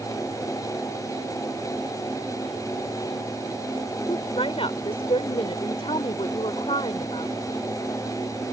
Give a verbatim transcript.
Look right up this very minute and tell me what you are crying about.